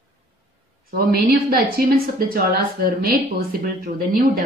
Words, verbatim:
So many of the achievements of the Cholas were made possible through the new development.